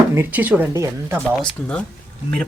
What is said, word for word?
మిర్చి చూడండి ఎంత బాగా వస్తుందో. మిరప